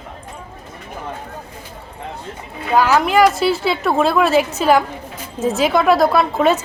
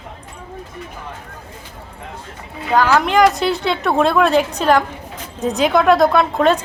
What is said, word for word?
আমি আর সৃষ্টি একটু ঘুরে ঘুরে দেখছিলাম যে যে কটা দোকান খুলেছে